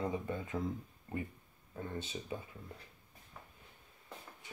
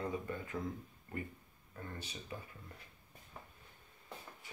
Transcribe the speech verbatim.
another bedroom with an insert bathroom.